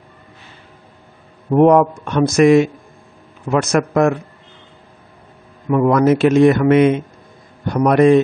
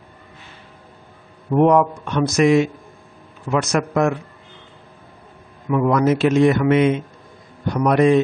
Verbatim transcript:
वो आप हमसे व्हाट्सएप पर मंगवाने के लिए हमें हमारे